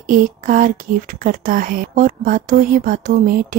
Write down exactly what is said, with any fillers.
एक car gift करता है और बातों ही बातों में